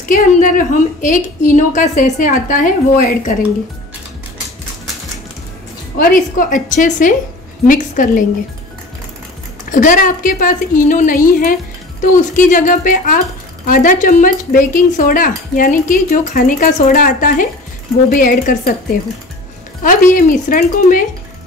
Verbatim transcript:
इसके अंदर हम एक इनो का सैसे आता है वो ऐड करेंगे और इसको अच्छे से मिक्स कर लेंगे। अगर आपके पास इनो नहीं है तो उसकी जगह पे आप आधा चम्मच बेकिंग सोडा यानी कि जो खाने का सोडा आता है वो भी ऐड कर सकते हो। अब ये मिश्रण को मैं